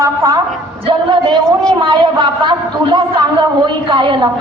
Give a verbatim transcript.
जन्म देऊनी माय बापा तुला सांग होई काय